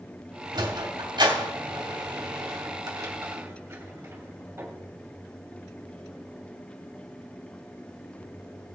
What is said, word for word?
(no speech)